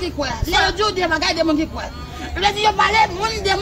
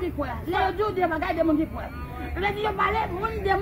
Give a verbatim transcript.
Leo Jodi magari de mon qui quoi. Le dit yo parler monde de